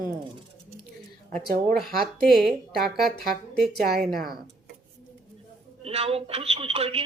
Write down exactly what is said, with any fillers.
হুম আচ্ছা, ওর হাতে টাকা থাকতে চায় না। না, ও খুঁজ খুঁজ করে